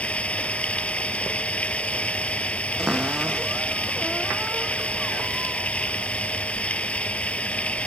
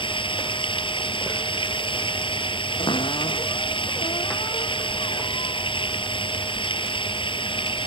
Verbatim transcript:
(no speech)